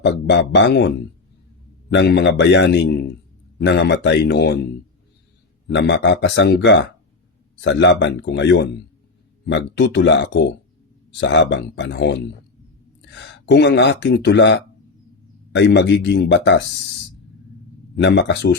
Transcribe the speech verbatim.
pagbabangon ng mga bayaning nangamatay noon na makakasangga sa laban ko ngayon. Magtutula ako sa habang panahon. Kung ang aking tula ay magiging batas na makasusunod